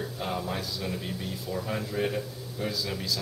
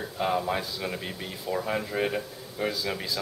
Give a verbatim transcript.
Uh, mine is going to be B four hundred. Yours is going to be something